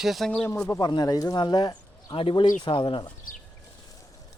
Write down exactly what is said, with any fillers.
വിശേഷങ്ങൾ നമ്മളിപ്പോൾ പറഞ്ഞുതരാം. ഇത് നല്ല അടിപൊളി സാധനമാണ്.